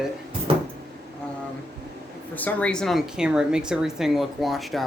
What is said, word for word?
Um, for some reason on camera it makes everything look washed out.